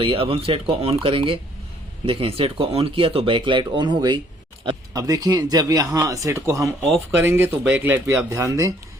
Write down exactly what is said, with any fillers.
तो ये अब हम सेट को ऑन करेंगे। देखें सेट को ऑन किया तो बैकलाइट ऑन हो गई। अब देखें जब यहाँ सेट को हम ऑफ करेंगे तो बैकलाइट पे आप ध्यान दें